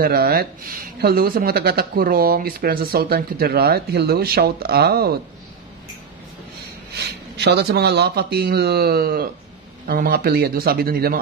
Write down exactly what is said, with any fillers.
Hello sa mga taga-Takurong, Esperanza Sultan Kudarat. Hello, shout out. Shout out sa mga law-fating ang mga apelyado, sabi doon nila mga